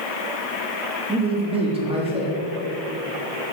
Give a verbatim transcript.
You need me to myself.